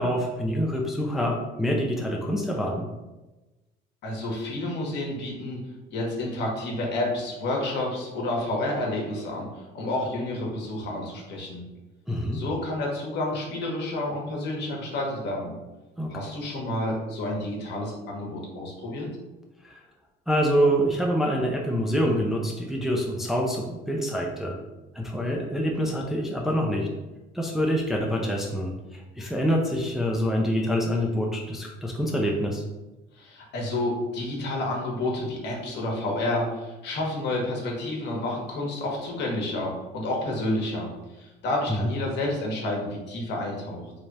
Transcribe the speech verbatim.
Auf, wenn jüngere Besucher mehr digitale Kunst erwarten? Also viele Museen bieten jetzt interaktive Apps, Workshops oder V R-Erlebnisse an, um auch jüngere Besucher anzusprechen. Mhm. So kann der Zugang spielerischer und persönlicher gestaltet werden. Okay. Hast du schon mal so ein digitales Angebot ausprobiert? Also, ich habe mal eine App im Museum genutzt, die Videos und Sounds zu Bild zeigte. Ein V R-Erlebnis hatte ich aber noch nicht. Das würde ich gerne mal testen. Wie verändert sich äh, so ein digitales Angebot des, das Kunsterlebnis? Also digitale Angebote wie Apps oder V R schaffen neue Perspektiven und machen Kunst oft zugänglicher und auch persönlicher. Dadurch kann Mhm. jeder selbst entscheiden, wie tief er eintaucht.